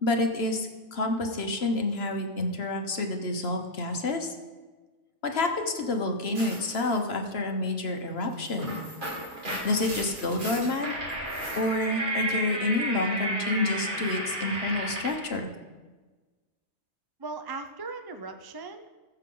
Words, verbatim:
but it is composition and how it interacts with the dissolved gases. What happens to the volcano itself after a major eruption? Does it just go dormant? Or are there any long term changes to its internal structure? Well, after an eruption,